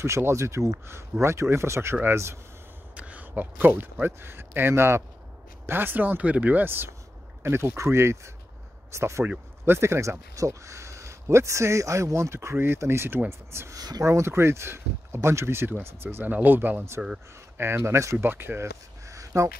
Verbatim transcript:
which allows you to write your infrastructure as, well, code, right? And uh, pass it on to A W S, and it will create stuff for you. Let's take an example. So let's say I want to create an E C two instance, or I want to create a bunch of E C two instances and a load balancer and an S three bucket. Now,